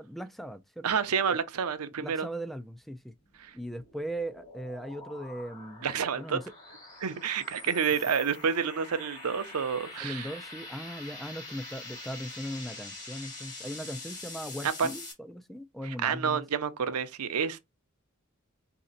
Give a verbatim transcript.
Black Sabbath, Ajá, ¿cierto? se llama Black Sabbath, el Black primero. Sabbath del álbum, sí, sí. Y después eh, hay otro de... mm, Black Sabbath Bueno, no dos. sé. Que de- a- después del uno sale el dos o... Sale el dos sí. Ah, ya. Ah, no, es que me está- estaba pensando en una canción, entonces. ¿Hay una canción que se llama What Ah, pa- If o algo así? ¿O es un ah, álbum no, ese? ya me acordé, sí, es...